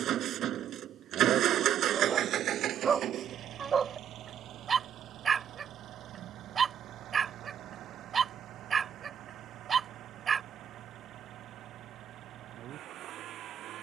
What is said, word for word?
(no speech)